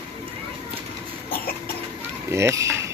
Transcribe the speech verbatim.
Yes.